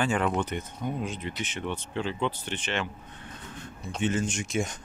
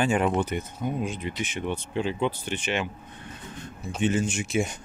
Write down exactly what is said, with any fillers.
Не работает. Ну, уже две тысячи двадцать первый год встречаем в Геленджике.